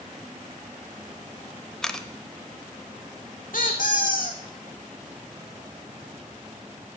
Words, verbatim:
(no speech)